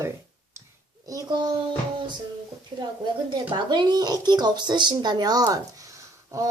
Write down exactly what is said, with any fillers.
이것은 꼭 필요하고요. 근데 마블링 액기가 없으신다면 어